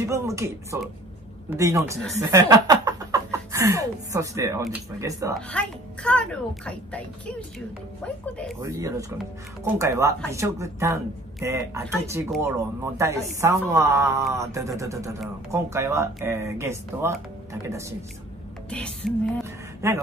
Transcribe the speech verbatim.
自分向き、そう、Dのんちです。そして本日のゲストは、はい、カールを飼いたい九州の萌子です。よろしくお願いします。今回は美食探偵明智五郎のだいさんわ。ドドドドドド。今回は、えー、ゲストは武田真治さんですね。なんか